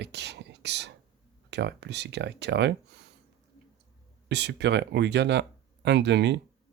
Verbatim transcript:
x carré plus y carré est supérieur ou égal à un demi